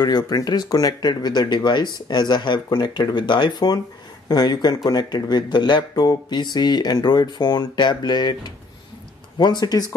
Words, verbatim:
Your printer is connected with the device, as I have connected with the iPhone. Uh, you can connect it with the laptop, P C, Android phone, tablet. Once it is